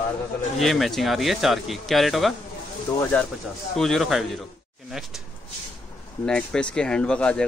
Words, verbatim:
ये मैचिंग आ रही है चार की, क्या रेट होगा? दो हजार पचास, to zero five zero. Next नेक पे इसके हैंड वर्क आ जाएगा।